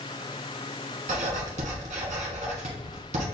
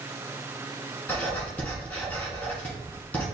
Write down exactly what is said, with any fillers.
(no speech)